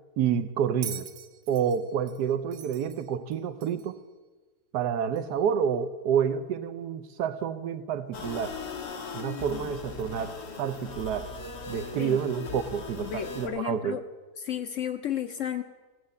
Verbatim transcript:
y corrígeme, o cualquier otro ingrediente, cochino frito, para darle sabor, o, o ellos tienen un sazón en particular, una forma de sazonar particular. Sí, Descríbemelo un poco, si lo, sa- sí, si lo por conoces. ejemplo, sí, sí utilizan